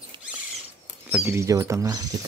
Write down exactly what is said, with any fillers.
lagi di Jawa Tengah kita.